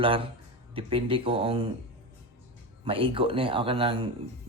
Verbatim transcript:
Depende ko ang maigo ni ako kanang